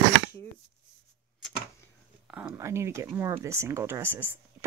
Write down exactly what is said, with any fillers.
really cute. Um, I need to get more of the single dresses.